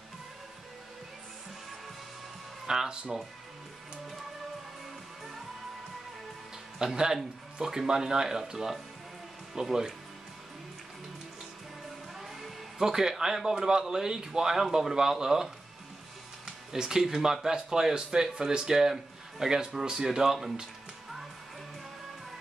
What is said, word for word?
Arsenal. And then fucking Man United after that. Lovely. Fuck it, I ain't bothered about the league. What I am bothered about though is keeping my best players fit for this game against Borussia Dortmund.